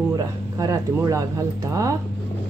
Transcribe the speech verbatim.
पुरा खरा ती मुळा घालता